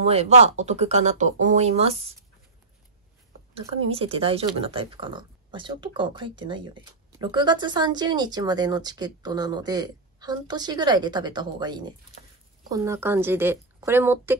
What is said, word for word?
思えばお得かなと思います。中身見せて大丈夫なタイプかな。場所とかは書いてないよね。ろくがつさんじゅうにちまでのチケットなので、半年ぐらいで食べた方がいいね。こんな感じで。これ持って